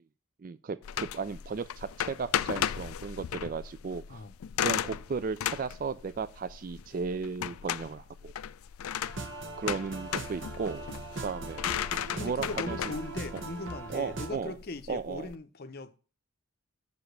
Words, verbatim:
음, 그, 그 아니면 번역 자체가 부자연스러운 그런 것들 해가지고 어. 그런 곡들을 찾아서 내가 다시 재번역을 하고 그런 것도 있고 그다음에 그거랑 너무 관련해서 좋은데 어, 궁금한 게 어, 너가 어, 그렇게 이제 어, 어. 어른 번역